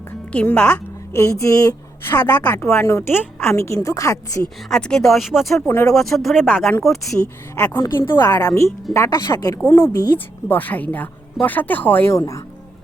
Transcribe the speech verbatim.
কিংবা এই যে সাদা কাটোয়া নোটে আমি কিন্তু খাচ্ছি। আজকে দশ বছর পনেরো বছর ধরে বাগান করছি, এখন কিন্তু আর আমি ডাঁটা শাকের কোনো বীজ বসাই না, বসাতে হয়ও না।